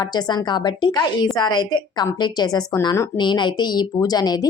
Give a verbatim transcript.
Start చేశాను కాబట్టి ఈసారి అయితే కంప్లీట్ చేసేసుకున్నాను. నేనైతే ఈ పూజ అనేది